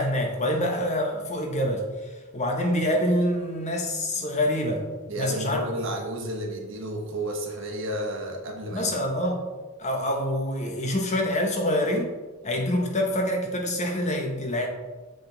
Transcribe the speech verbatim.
هناك، وبعدين بقى فوق الجبل، وبعدين بيقابل ناس غريبة، ناس بيقابل مش عارف. الراجل العجوز اللي بيديله القوة السحرية قبل ما مثلا يموت. اه، او او يشوف شويه عيال صغيرين هيديله كتاب، فاكر الكتاب السحري اللي هيدي اللي